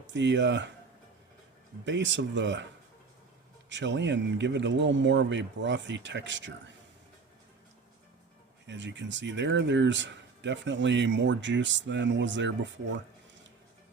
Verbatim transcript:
the uh, base of the Chilean and give it a little more of a brothy texture. As you can see there, there's definitely more juice than was there before.